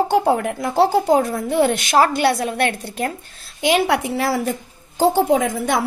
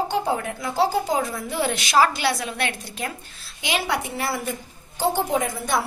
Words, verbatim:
Cocoa powder நான் cocoa powder வந்து ஒரு ஷார்ட் கிளாஸ் அளவு தான் எடுத்திருக்கேன். ஏன்னு பார்த்தீங்கன்னா வந்து கோகோ பவுடர் வந்து